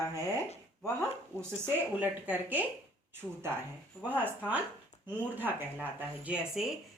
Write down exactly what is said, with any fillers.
है वह उससे उलट करके छूता है, वह स्थान मूर्धा कहलाता है। जैसे